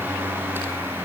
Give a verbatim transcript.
(no speech)